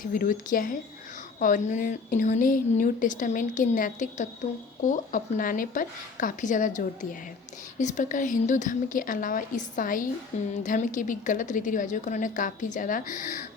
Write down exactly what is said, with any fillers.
विरोध किया है और इन्होंने इन्होंने न्यू टेस्टामेंट के नैतिक तत्वों को अपनाने पर काफ़ी ज़्यादा जोर दिया है। इस प्रकार हिंदू धर्म के अलावा ईसाई धर्म के भी गलत रीति रिवाजों को उन्होंने काफ़ी ज़्यादा